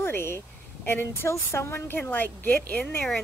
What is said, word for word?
And until someone can like get in there and